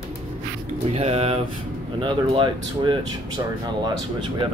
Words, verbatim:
We have another light switch. Sorry, not a light switch. We have